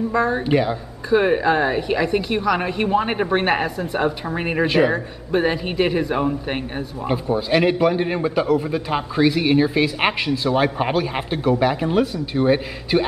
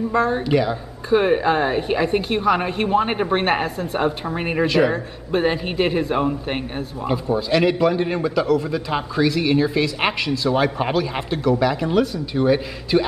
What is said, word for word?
Yeah. Could uh, he? I think Hugh Hanna, he wanted to bring that essence of Terminator sure. there, but then he did his own thing as well. Of course, and it blended in with the over-the-top, crazy, in-your-face action. So I probably have to go back and listen to it to